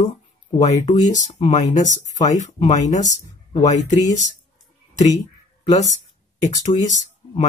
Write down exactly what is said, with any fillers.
y two is minus five minus y three is three plus x two is